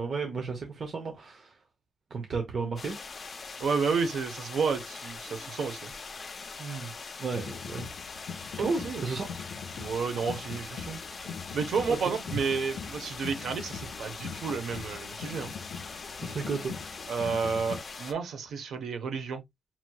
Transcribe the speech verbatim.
En vrai, moi j'ai assez confiance en moi. Comme t'as pu le remarquer. Ouais, bah oui, ça se voit, ça se sent aussi. Mmh. Ouais, ouais. Oh, ça se sent. Ouais, non, c'est une question. Mais tu vois, moi par exemple, mais moi, si je devais écrire un livre, ça serait pas du tout le même euh, sujet. Hein. Ça serait quoi toi? Euh. Moi, ça serait sur les religions.